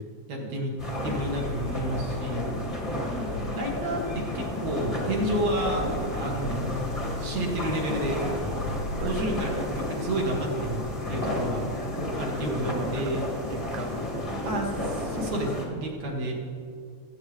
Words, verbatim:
やってみやってみなと思いますし、ライターって結構天井はあの知れてるレベルでごじゅうからすごい頑張ってるっていうところがあってよくあって、あそうですね、月間で